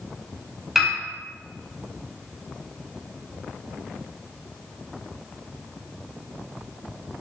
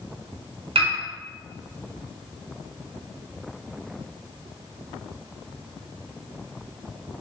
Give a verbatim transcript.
(no speech)